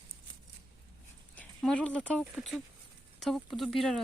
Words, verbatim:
Marulla tavuk budu, tavuk budu bir arada.